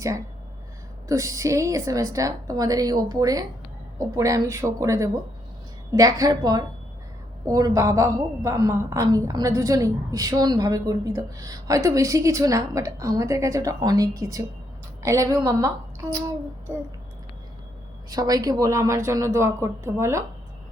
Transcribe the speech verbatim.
চার। তো সেই এস এম এসটা তোমাদের এই ওপরে ওপরে আমি শো করে দেব। দেখার পর ওর বাবা হোক বা মা, আমি আমরা দুজনেই ভীষণভাবে গর্বিত। হয়তো বেশি কিছু না, বাট আমাদের কাছে ওটা অনেক কিছু। আই লাভ ইউ মাম্মা। সবাইকে বলো আমার জন্য দোয়া করতে, বলো।